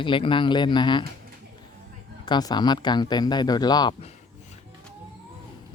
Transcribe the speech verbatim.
เล็กๆนั่งเล่นนะฮะก็สามารถกางเต็นท์ได้โดยรอบ